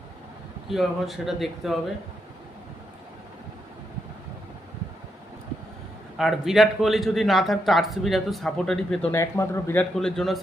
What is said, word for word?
কী এখন সেটা দেখতে হবে। আর বিরাট কোহলি যদি না থাকতো আরসিবির এত সাপোর্টারই পেত না, একমাত্র বিরাট কোহলির জন্য